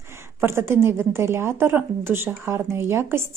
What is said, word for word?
Портативний вентилятор дуже гарної якості.